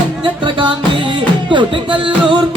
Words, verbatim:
ഞത്രകാന്തി Kodungallur